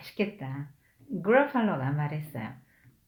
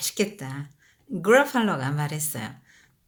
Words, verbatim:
맛있겠다. 그라팔로가 말했어요.